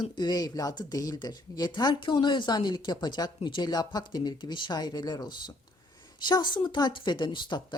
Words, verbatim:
üvey evladı değildir. Yeter ki ona özenlilik yapacak Mücella Pakdemir gibi şaireler olsun. Şahsımı taltif eden üstadlar